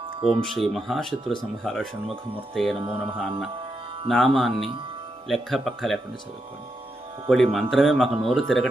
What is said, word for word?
ఓం శ్రీ మహాశత్రు సంహార షణ్ముఖమూర్తయే నమో నమః అన్న నామాన్ని లెక్క పక్క లేకుండా చదువుకోండి. ఒకటి మంత్రమే మాకు నోరు తిరగ